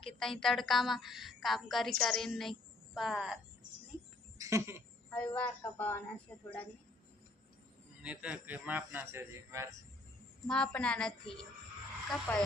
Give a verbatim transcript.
કે ત્યાં તડકામાં કામ કરી કરીને નહીં પાર હવે વાર કપાવાના છે થોડા ને ને તો કે માપના છે જે વાર માપના નથી કપાય